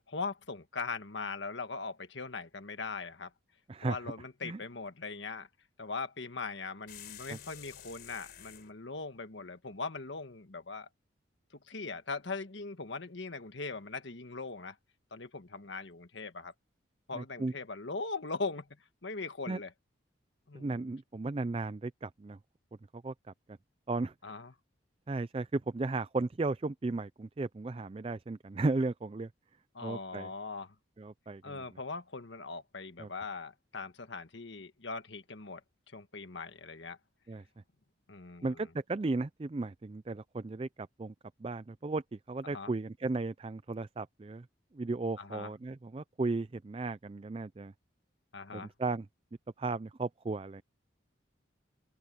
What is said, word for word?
เพราะว่าสงกรานต์มาแล้วเราก็ออกไปเที่ยวไหนกันไม่ได้อะครับ เพราะว่ารถมันติดไปหมด ไรเงี้ย แต่ว่าปีใหม่อะมันไม่ค่อยมีคนน่ะ มัน มันโล่งไปหมดเลย ผมว่ามันโล่งแบบว่าทุกที่อะ ถ้า ถ้ายิ่ง ผมว่า ถ้ายิ่งในกรุงเทพอะมันน่าจะยิ่งโล่งนะ ตอนนี้ผมทำงานอยู่กรุงเทพอะครับ เพราะในกรุงเทพอะโล่ง โล่ง ไม่มีคนเลย อืม นัน ผมว่านาน ๆ ได้กลับนะ คนเขาก็กลับกัน ตอน อ๋อ ใช่ ๆ คือผมจะหาคนเที่ยวช่วงปีใหม่กรุงเทพผมก็หาไม่ได้เช่นกัน เรื่องของเรื่อง เขอ๋อ าก็ไป เขาก็ไปเออ กันหมดเเพรลย าะว่าคนมันออกไปแบครบับว่ผม าตามสถานที่ยอดฮิตกันหมดช่วงปีใหม่ อะไรเงี้ย ใช่ อืๆ มันก็ แต่ม ก็ดีนะที่หมายถึงแต่ละคนจะได้กลับวงกลับบ้านด้วย เพราะปกติเขาก็ไดอะ้ฮคุะ ยกันแค่ในทางโทรศัพท์หรือวิดีโออะฮคอละ เนี่ย ผมว่าคุยเห็นหน้ากันก็น่าจะอะฮเสริมะ สร้างมิตรภาพในครอบครัวเลย